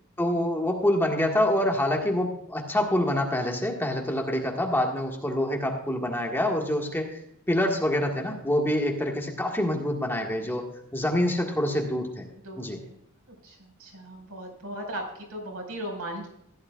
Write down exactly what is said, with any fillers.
तो वो पुल बन गया था और हालाँकि वो अच्छा पुल बना पहले से, पहले तो लकड़ी का था, बाद में उसको लोहे का पुल बनाया गया और जो उसके पिलर्स वगैरह थे ना, वो भी एक तरीके से काफ़ी मजबूत बनाए गए, जो ज़मीन से थोड़े से दूर थे। दूर। जी। अच्छा, अच्छा। बहुत बहुत आपकी तो बहुत ही रोमांच